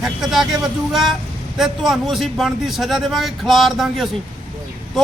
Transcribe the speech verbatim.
ਹੱਕ ਜਾ ਕੇ ਵੱਜੂਗਾ ਤੇ ਤੁਹਾਨੂੰ ਅਸੀਂ ਬਣਦੀ ਸਜ਼ਾ ਦੇਵਾਂਗੇ, ਖਿਲਾਰ ਦਾਂਗੇ ਅਸੀਂ।